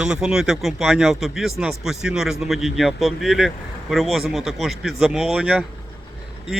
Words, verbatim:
Телефонуйте в компанію «Автобіс», у нас постійно різноманітні автомобілі, перевозимо також під замовлення. І